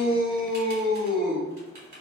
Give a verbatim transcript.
(no speech)